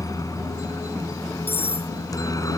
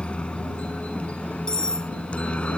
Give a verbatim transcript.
(no speech)